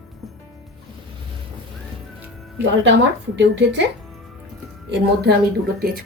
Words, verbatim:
জলটা আমার ফুটে উঠেছে, এর মধ্যে আমি দুটো তেজপাতা